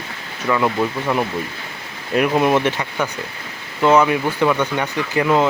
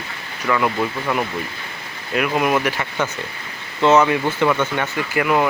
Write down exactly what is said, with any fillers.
চুরানব্বই, পঁচানব্বই এরকমের মধ্যে থাকতেছে। তো আমি বুঝতে পারতেছি না আজকে কেন